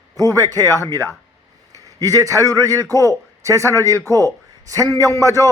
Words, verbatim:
고백해야 합니다. 이제 자유를 잃고 재산을 잃고 생명마저